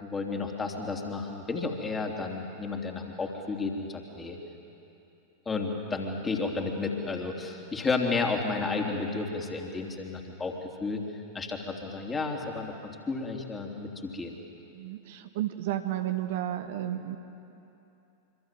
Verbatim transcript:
wollen wir noch das und das machen, bin ich auch eher dann jemand, der nach dem Bauchgefühl geht und sagt: „Ne.“ Und dann gehe ich auch damit mit. Also, ich höre mehr auf meine eigenen Bedürfnisse in dem Sinn nach dem Bauchgefühl, anstatt grad zu sagen: „Ja, ist aber noch ganz cool eigentlich da mitzugehen.“ Mhm. Und sag mal, wenn du da, ähm